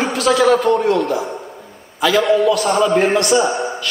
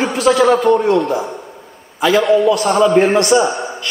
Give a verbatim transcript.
Biz akalar to'g'ri yo'lda. Agar Alloh saqlab bermasa,